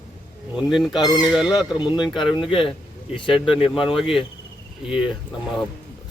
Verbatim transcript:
ಮುಂದಿನ ಕಾನೂನಿದೆಲ್ಲ ಅದರ ಮುಂದಿನ ಕಾನೂನಿಗೆ ಈ ಶೆಡ್ ನಿರ್ಮಾಣವಾಗಿ ಈ ನಮ್ಮ